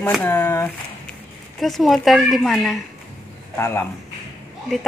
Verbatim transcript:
Mana? Terus motor di mana? Dalam. Di